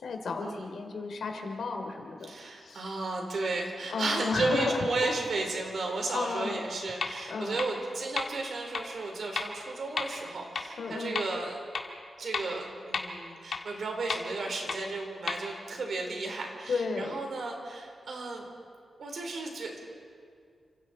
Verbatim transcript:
再早一点点就是沙尘暴什么的。啊，对，你这么一说，我也是北京的，我小时候也是。我觉得嗯。我印象最深的时候是我记得我上初中的时候，它这嗯嗯。个这个，嗯，我也不知道为什么那段时间这雾霾就特别厉害。然后对。呢，呃，我就是觉